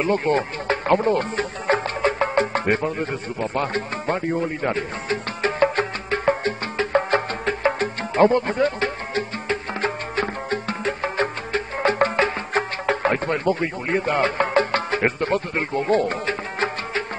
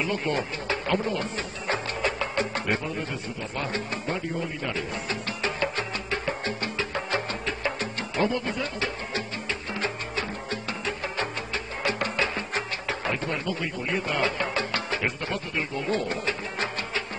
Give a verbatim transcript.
Loco, vámonos. De parte de su papá, Mario Linares. Vamos, mujer. Ahí está el Moco y Julieta. Es de parte del Gogó.